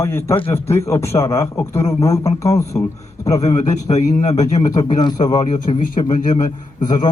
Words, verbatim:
Także w tych obszarach, o których mówił pan konsul, sprawy medyczne i inne, będziemy to bilansowali, oczywiście będziemy zarządzać